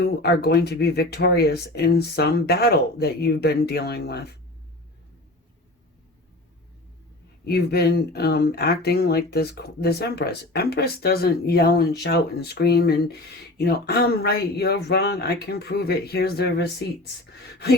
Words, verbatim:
You are going to be victorious in some battle that you've been dealing with. You've been um, acting like this this Empress. Empress doesn't yell and shout and scream and, you know, I'm right, you're wrong, I can prove it, here's the receipts.